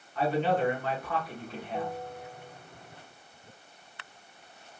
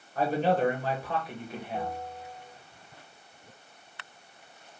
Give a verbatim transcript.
I've another in my pocket you can have.